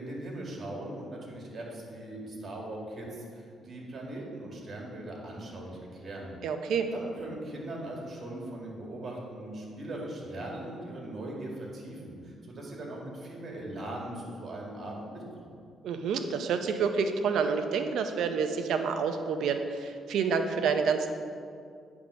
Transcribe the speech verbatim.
In den Himmel schauen und natürlich Apps wie Star Kids die Planeten und Sternbilder anschaulich erklären. Ja, okay. Damit können Kindern also schon von dem Beobachten spielerisch lernen und ihre Neugier vertiefen, sodass sie dann auch mit viel mehr Elan zu so einem Abend mitkommen. Mhm, das hört sich wirklich toll an und ich denke, das werden wir sicher mal ausprobieren. Vielen Dank für deine ganzen